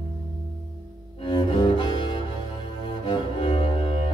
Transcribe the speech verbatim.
(no speech)